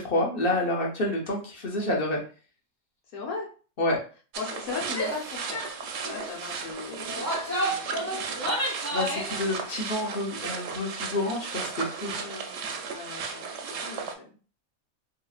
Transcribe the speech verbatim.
froid. Là, à l'heure actuelle, le temps qu'il faisait, j'adorais. C'est vrai? Ouais. Franchement, c'est vrai que j'aimais pas trop ça. Là, c'était le petit vent refrigerant, tu vois, c'était cool.